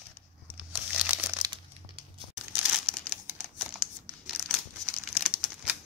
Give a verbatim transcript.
(no speech)